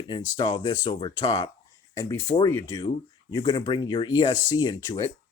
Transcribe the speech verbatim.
install this over top. And before you do, you're going to bring your E S C into it.